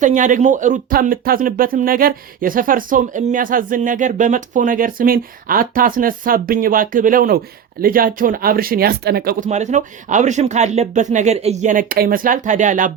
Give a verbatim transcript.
ሁለተኛ ደግሞ ሩታ የምታዝንበትም ነገር የሰፈር ሰው የሚያሳዝን ነገር በመጥፎ ነገር ስሜን አታስነሳብኝ እባክህ ብለው ነው ልጃቸውን አብርሽን ያስጠነቀቁት ማለት ነው። አብርሽም ካለበት ነገር እየነቃ ይመስላል። ታዲያ